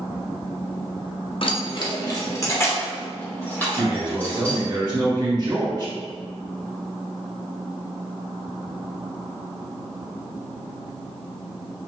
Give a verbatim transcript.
You may as well tell me there is no King George.